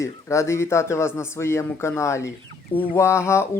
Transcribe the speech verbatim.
Радий вітати вас на своєму каналі. Увага!